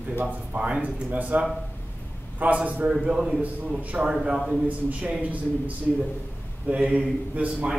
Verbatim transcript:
You pay lots of fines if you mess up. Process variability, this is a little chart about they made some changes, and you can see that they, this might